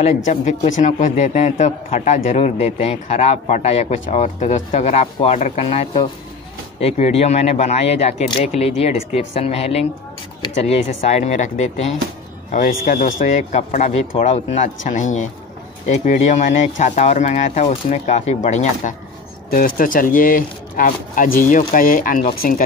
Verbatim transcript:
जब भी कुछ ना कुछ देते हैं तो फटा ज़रूर देते हैं, ख़राब फटा या कुछ और। तो दोस्तों अगर आपको ऑर्डर करना है तो एक वीडियो मैंने बनाई है, जाके देख लीजिए, डिस्क्रिप्शन में है लिंक। तो चलिए इसे साइड में रख देते हैं। और इसका दोस्तों ये कपड़ा भी थोड़ा उतना अच्छा नहीं है। एक वीडियो मैंने एक छाता और मंगाया था, उसमें काफ़ी बढ़िया था। तो दोस्तों चलिए आप अजियो का ये अनबॉक्सिंग कर